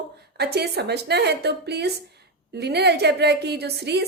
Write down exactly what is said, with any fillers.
अच्छे समझना है तो प्लीज़ लीनियर अलजेब्रा की जो सीरीज